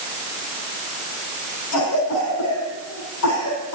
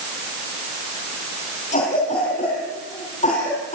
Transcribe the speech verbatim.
(no speech)